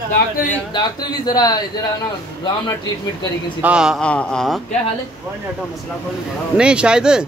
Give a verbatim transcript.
Doctor भी doctor भी जरा जरा ना आराम ना ट्रीटमेंट करेंगे। हाँ हाँ हाँ क्या हाल है? नहीं शायद